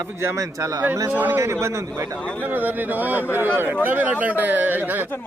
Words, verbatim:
Traffic jam అయింది చాలా, ambulance ఇబ్బంది ఉంది బయట.